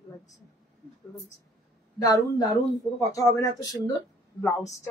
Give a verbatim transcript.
দারুন দারুন, কোনো কথা হবে না, এত সুন্দর ব্লাউজটা।